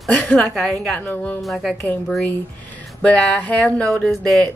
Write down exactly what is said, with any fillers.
like I ain't got no room, like I can't breathe. But I have noticed that